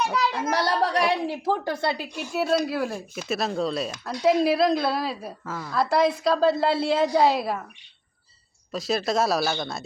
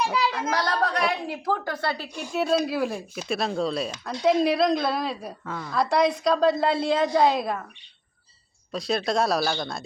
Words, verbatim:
मला बघा यांनी फोटो साठी किती रंगवलंय किती रंगवलंय आणि त्यांनी रंगलं नाही. आता इसका बदला लिया जाएगा. शर्ट घालावं लागणार.